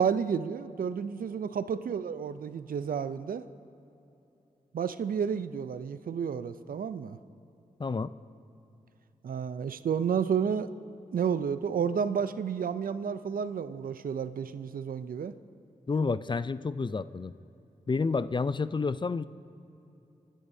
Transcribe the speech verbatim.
hali geliyor. Dördüncü sezonu kapatıyorlar oradaki cezaevinde. Başka bir yere gidiyorlar. Yıkılıyor orası, tamam mı? Tamam. Aa, işte ondan sonra ne oluyordu? Oradan başka bir yamyamlar falanla uğraşıyorlar beşinci sezon gibi. Dur bak, sen şimdi çok hızlı atladın. Benim bak yanlış hatırlıyorsam